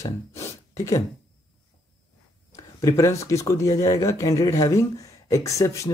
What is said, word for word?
ठीक है। प्रेफरेंस किसको दिया जाएगा? Candidate having exceptional